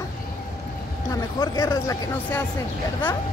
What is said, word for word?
La mejor guerra es la que no se hace, ¿verdad?